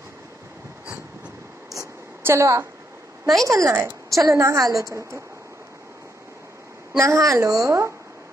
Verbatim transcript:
चलो आओ, नहीं चलना है, चलो नहा लो, चल के नहा लो।